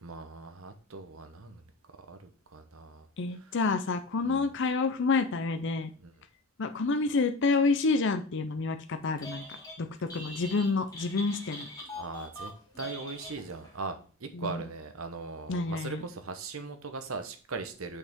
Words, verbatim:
まあ、あとは何かあるかな。え、じゃあさ、こうん。の会話を踏まえた上で、うん。まあ、この店絶対美味しいじゃんっていうの見分け方ある？なんか、独特の自分の、自分視点の。ああ、絶対美味しいじゃん。あ、一個あるうん。ね。あのーまあ、それこなになに？そ発信元がさ、しっかりしてる